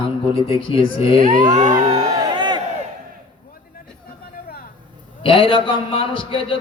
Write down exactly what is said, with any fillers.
আঙ্গুলি দেখিয়েছে। এইরকম মানুষকে